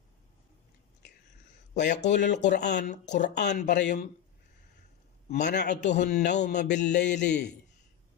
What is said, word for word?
വയഖൂലുൽ ഖുർആൻ, ഖുർആൻ പറയും, മനഅതുഹു നൗമ ബില്ലൈലി,